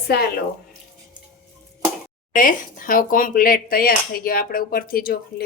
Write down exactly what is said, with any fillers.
ચાલો હવે કમ્પ્લીટ તૈયાર થઈ ગયો. આપણે ઉપરથી જો